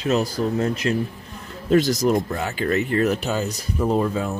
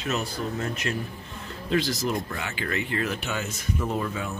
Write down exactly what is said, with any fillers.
Should also mention there's this little bracket right here that ties the lower valve